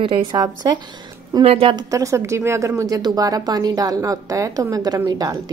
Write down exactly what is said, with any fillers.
मेरे हिसाब से मैं ज़्यादातर सब्जी में अगर मुझे दोबारा पानी डालना होता है तो मैं गर्म ही डालती हूँ।